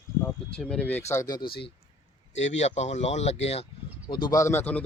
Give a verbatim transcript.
ਆ ਪਿੱਛੇ ਮੇਰੇ ਵੇਖ ਸਕਦੇ ਹੋ ਤੁਸੀਂ, ਇਹ ਵੀ ਆਪਾਂ ਹੁਣ ਲਾਉਣ ਲੱਗੇ ਆ। ਉਸ ਤੋਂ ਬਾਅਦ ਮੈਂ ਤੁਹਾਨੂੰ